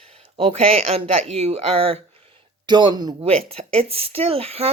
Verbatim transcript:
okay, and that you are done with. It's still hard.